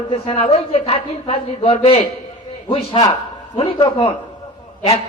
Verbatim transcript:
বলতেছে না ওই যে কাতিল ফাজলি ধরবে বুইশা উনি তখন এক